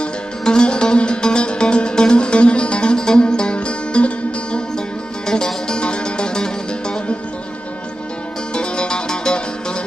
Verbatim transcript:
(no speech)